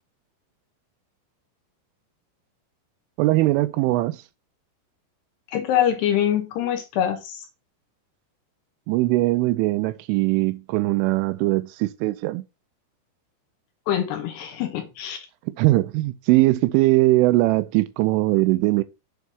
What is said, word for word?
Hola Jimena, ¿cómo vas? ¿Qué tal, Kevin? ¿Cómo estás? Muy bien, muy bien. Aquí con una duda existencial. Cuéntame. Sí, es que te hablaba tip como eres de México.